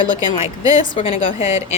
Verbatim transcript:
looking like this, we're going to go ahead